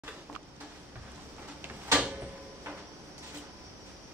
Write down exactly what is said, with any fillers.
(no speech)